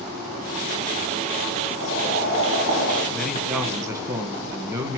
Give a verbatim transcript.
Many thousands have fallen and no